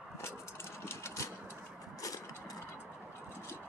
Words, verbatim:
(no speech)